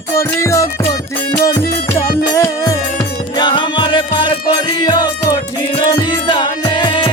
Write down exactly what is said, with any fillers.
করিও কঠিন নিদানে, আমারে পার করিও কঠিন নিদানে।